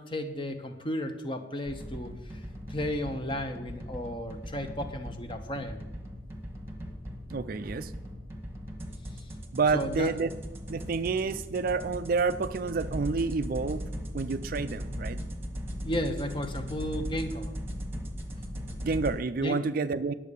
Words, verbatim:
take the computer to a place to play online with or trade Pokemon with a friend. Okay, yes. But so the, the the thing is, there are there are Pokemon that only evolve when you trade them, right? Yes, like for example, Gengar. Gengar. If you Gen want to get the